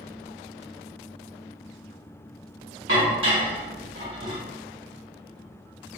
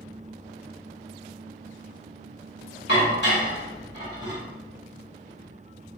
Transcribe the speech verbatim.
(no speech)